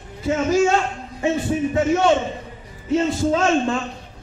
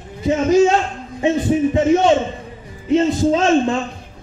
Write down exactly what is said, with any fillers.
que había en su interior y en su alma